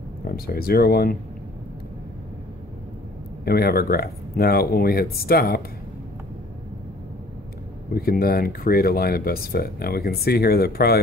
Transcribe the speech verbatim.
I'm sorry, zero, one, and we have our graph. Now when we hit stop, we can then create a line of best fit. Now we can see here that probably